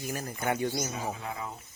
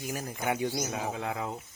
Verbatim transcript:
จริงนั่นหนึ่งขนาดอยู่นี่หอกเวลาเรา